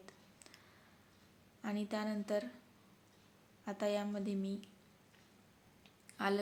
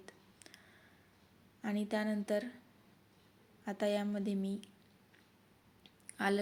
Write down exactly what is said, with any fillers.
आणि त्यानंतर आता यामध्ये मी आलं